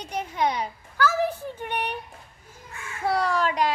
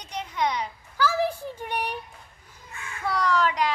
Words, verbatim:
Her. How is she today? For